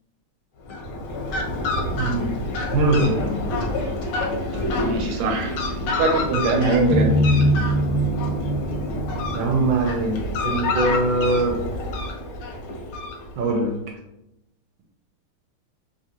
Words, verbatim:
ماشي صح. Kan udah naik berarti. Kamar ini untuk أقول لك